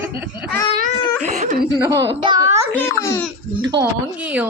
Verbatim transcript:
No. Doggy. Doggy.